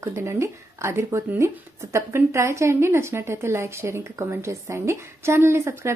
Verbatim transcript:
తినండి, అదిరిపోతుంది. సో తప్పకుండా ట్రై చేయండి. నచ్చినట్టయితే లైక్, షేర్ ఇంకా కామెంట్ చేసేయండి. ఛానల్ ని సబ్స్క్రైబ్